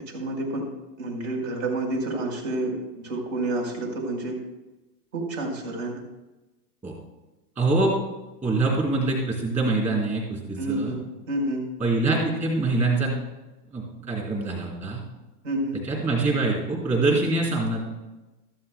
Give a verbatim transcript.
त्याच्यामध्ये पण म्हणजे घरामध्ये जर असे जर कोणी असलं तर म्हणजे खूप छान सर आहे ना. हो. अहो, कोल्हापूरमधलं एक प्रसिद्ध मैदान आहे हं, कुस्तीचं. हं. हं, हं. पहिला तिथे महिलांचा अ, कार्यक्रम झाला होता. हं, हं. त्याच्यात माझी बायको प्रदर्शिनी या सामन्यात